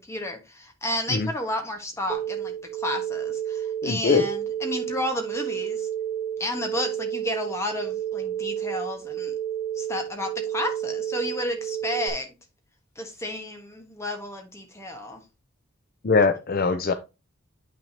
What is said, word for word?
computer, and they mm-hmm. put a lot more stock in like the classes. They and did. I mean, through all the movies and the books, like you get a lot of like details and stuff about the classes, so you would expect the same level of detail. Yeah, no, exactly.